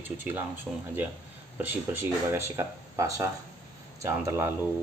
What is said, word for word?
cuci langsung aja, bersih-bersih pakai sikat basah, jangan terlalu